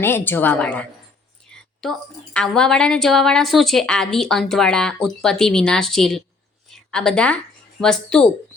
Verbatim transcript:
અને જવાવાળા. તો આવવાવાળા અને જવાવાળા શું છે? આદિ અંતવાળા, ઉત્પત્તિ વિનાશશીલ. આ બધા વસ્તુ